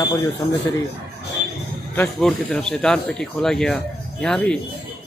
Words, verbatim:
यहाँ पर जो समलेश्वरी ट्रस्ट बोर्ड की तरफ से दान पेटी खोला गया, यहाँ भी